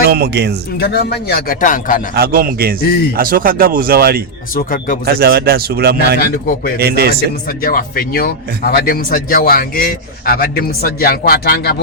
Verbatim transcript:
n'omugenzi nga n'amannya agatankana ag'omugenzi asooka gabuuza wali asooka gabuuza kazi abadde asuubula mwanyi endeese musajja waffe nnyo abadde musajja wange abadde musajja nkwatanga